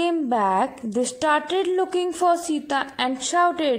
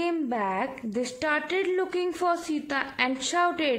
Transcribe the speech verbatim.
came back, they started looking for Sita and shouted,